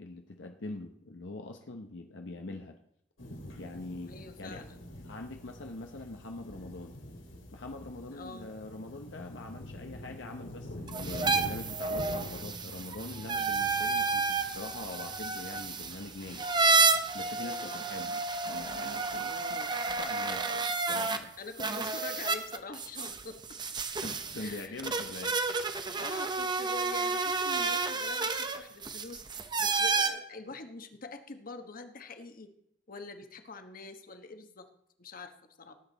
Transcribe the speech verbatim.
اللي بتتقدم له، اللي هو أصلًا بيبقى بيعملها. يعني أيوه يعني ع فعلًا. عندِك مثلًا، مثلًا محمد رمضان، محمد رمضان آه. ال رمضان ده ما عملش أي حاجة، عمل بس البرنامج بتاع مصر على الفضاء في رمضان، اللي أنا بالنسبة لي ما كنتش بصراحة باعتبره يعني برنامج ناجح، بس في ناس كانت بتحبه، يعني في الناس بصراحة. أنا كنت باتفرّج عليه بصراحة. كان بيعجبِك والّا إيه؟ بالفلوس، بس الواحد مش متأكد برضه هل ده حقيقي والّا بيضحكوا على الناس والّا إيه بالضبط، مش عارفة بصراحة.